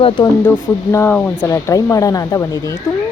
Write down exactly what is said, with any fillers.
ಇವತ್ತೊಂದು ಫುಡ್ನ ಒಂದ್ಸಲ ಟ್ರೈ ಮಾಡೋಣ ಅಂತ ಬಂದಿದ್ದೀನಿ. ತುಂಬ